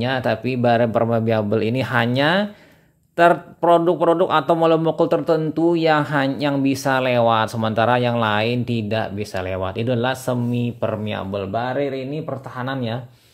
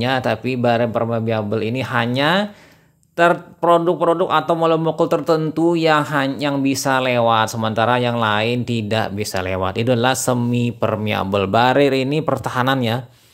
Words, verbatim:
Ya, tapi barang permeable ini hanya produk-produk atau molekul tertentu yang yang bisa lewat, sementara yang lain tidak bisa lewat. Itu adalah semi permeable. Barrier ini pertahanan ya.